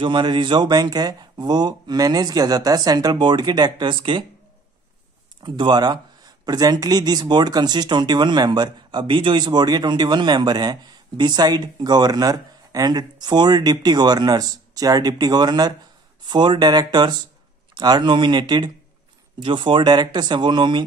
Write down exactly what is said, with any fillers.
जो हमारा reserve bank है वो मैनेज किया जाता है सेंट्रल बोर्ड के डायरेक्टर्स के द्वारा। Presently this board consist twenty one member. अभी जो इस बोर्ड के ट्वेंटी वन मेंबर हैं beside governor and four deputy governors, चार deputy governor, four directors are nominated. जो फोर डायरेक्टर्स हैं वो नॉमि